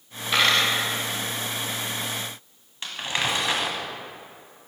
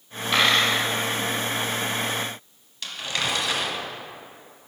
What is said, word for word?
(no speech)